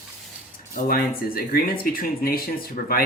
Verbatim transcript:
Alliances, agreements between nations to provide